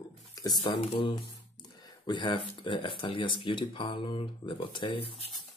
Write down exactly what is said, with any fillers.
Istanbul, we have uh, Eftalia's Beauty Parlor, the Botteg.